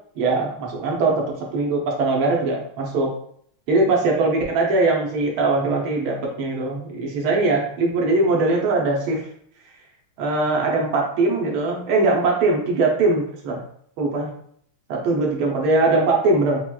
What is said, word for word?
ya masuk kantor tetap satu minggu, pas tanggal merah juga masuk. Jadi pas jadwal weekend aja yang si kita wanti-wanti dapatnya itu. Isi saya ya libur, jadi modelnya itu ada shift, uh, ada empat tim gitu. Eh enggak empat tim, tiga tim, lupa. Satu, dua, tiga, empat, ya ada empat tim bener.